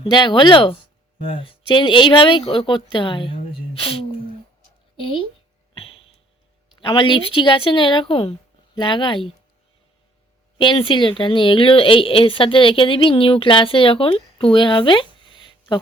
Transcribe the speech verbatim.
দেখ হলো চেঞ্জ এইভাবেই করতে হয়। এই আমার লিপস্টিক আছে না এরকম লাগাই, পেন্সিল এটা নেই, এগুলো এই এর সাথে রেখে দিবি, নিউ ক্লাসে যখন টুয়ে হবে